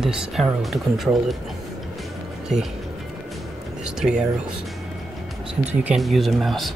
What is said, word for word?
This arrow to control it. See, these three arrows, since you can't use a mouse.